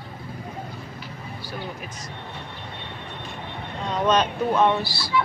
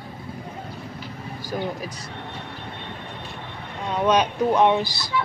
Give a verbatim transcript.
So it's uh, what two hours